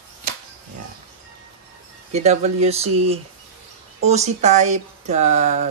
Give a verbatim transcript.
Ayan. K W C O C type, uh,